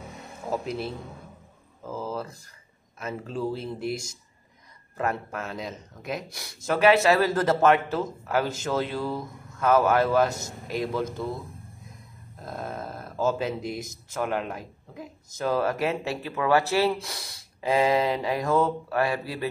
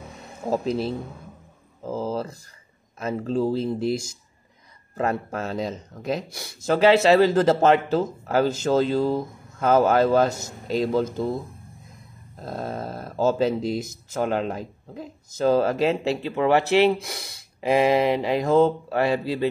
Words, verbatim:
opening or ungluing this front panel. Okay, so guys, I will do the part two. I will show you how I was able to uh, open this solar light. Okay, so again, thank you for watching, and I hope I have given